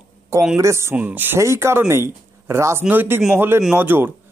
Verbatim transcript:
কংগ্রেস শূন্য। সেই কারণেই রাজনৈতিক মহলের নজর